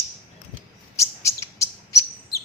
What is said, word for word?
(no speech)